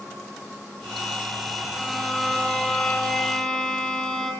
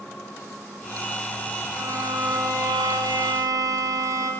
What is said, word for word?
(no speech)